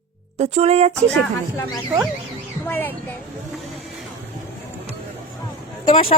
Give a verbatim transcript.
তো চলে যাচ্ছি সেখানে। আসলাম এখন তোমার একদম তোমার